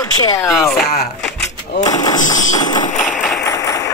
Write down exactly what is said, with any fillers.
Kill. Peace out. Oh.